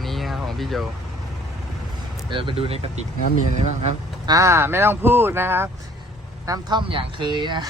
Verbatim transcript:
นี่ของพี่โจเดี๋ยวไปดูในกระติกนะมีอะไรบ้างครับอ่าไม่ต้องพูดนะครับน้ำท่อมอย่างเคยนะ